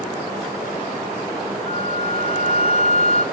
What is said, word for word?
(no speech)